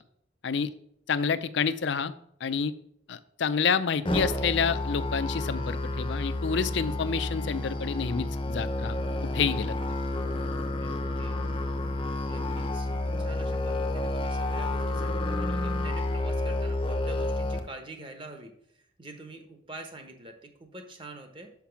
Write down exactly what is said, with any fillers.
आणि चांगल्या ठिकाणीच राहा आणि अ, चांगल्या माहिती असलेल्या लोकांशी संपर्क ठेवा आणि टुरिस्ट इन्फॉर्मेशन सेंटरकडे नेहमीच जात राहा, कुठेही गेलात तरी. Okay, okay. नक्कीच. खूप छान अशा पद्धतीने तुम्ही सगळ्या गोष्टी सांगितल्या मला, की ट्रेनने प्रवास करताना कोणत्या गोष्टींची काळजी घ्यायला हवी. जे तुम्ही उपाय सांगितलात ते खूपच छान होते